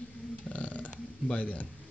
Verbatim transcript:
Uh, by then.